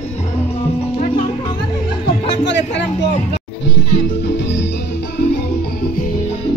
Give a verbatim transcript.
Con le farà un po'.